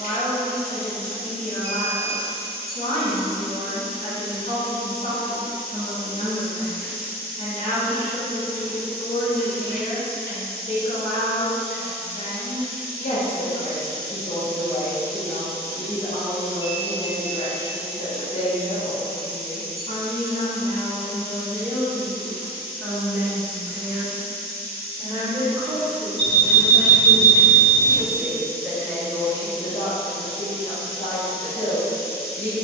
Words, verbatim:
wild beasts and sleeping aloud. Lion, my lord, had been talking softly among the younger hunters, and now he shook his great sword in the air and spake aloud and sang. Yes, said Gray, who bolted away to yawn. It is our journey in every direction that they have often to do. Are we not now of more avail to you, O men prepared? There have been corpses and nothing else. You see, said Ned, yawning, the darkness is thick enough besides for the hills. Leave